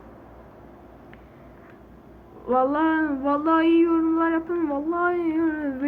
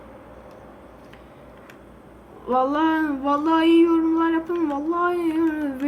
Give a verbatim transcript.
Vallahi vallahi iyi yorumlar yapın. Vallahi